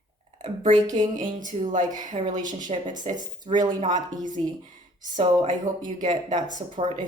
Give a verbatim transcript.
breaking into like a relationship, it's it's really not easy. So I hope you get that support